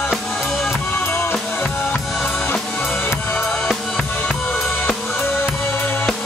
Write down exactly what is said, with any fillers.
(no speech)